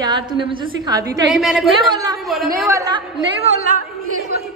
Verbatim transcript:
यार तूने मुझे सिखा दी थी। नहीं मैंने नहीं बोला नहीं बोला नहीं बोला